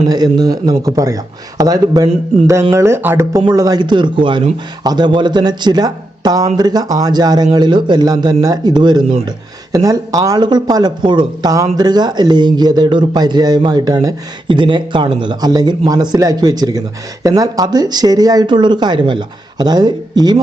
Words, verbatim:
എന്ന് നമുക്ക് പറയാം. അതായത് ബന്ധങ്ങൾ അടുപ്പമുള്ളതാക്കി തീർക്കുവാനും അതേപോലെ തന്നെ ചില താന്ത്രിക ആചാരങ്ങളിലും എല്ലാം തന്നെ ഇത് വരുന്നുണ്ട്. എന്നാൽ ആളുകൾ പലപ്പോഴും താന്ത്രിക ലൈംഗികതയുടെ ഒരു പര്യായമായിട്ടാണ് ഇതിനെ കാണുന്നത് അല്ലെങ്കിൽ മനസ്സിലാക്കി വെച്ചിരിക്കുന്നത്. എന്നാൽ അത് ശരിയായിട്ടുള്ളൊരു കാര്യമല്ല. അതായത് ഈ